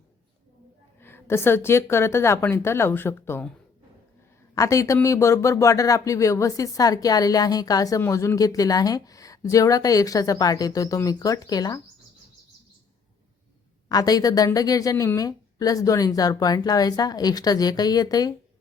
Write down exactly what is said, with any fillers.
तसं चेक करतच आपण इथं लावू शकतो। आता इथं मी बरोबर बॉर्डर आपली व्यवस्थित सारखी आलेली आहे का असं मोजून घेतलेलं आहे। जेवढा काही एक्स्ट्राचा पार्ट येतोय तो मी कट केला। आता इथं दंड घेरच्या निम्मे प्लस दोन इंचावर पॉईंट लावायचा। एक्स्ट्रा जे काही येते